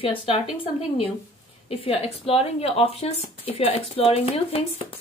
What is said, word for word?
If you are starting something new, if you are exploring your options, if you are exploring new things,